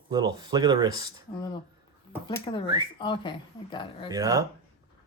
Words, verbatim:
Little flick of the wrist. A little flick of the wrist. Okay, I got it right. You know?